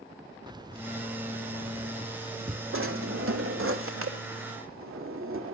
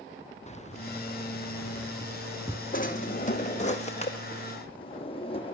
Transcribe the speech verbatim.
(no speech)